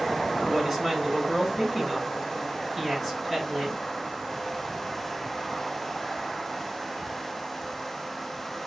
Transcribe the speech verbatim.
What is my little girl thinking of? He asked Pet Lid.